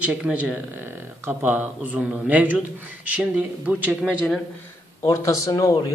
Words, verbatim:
çekmece e, kapağı uzunluğu mevcut. Şimdi bu çekmecenin ortası ne oluyor?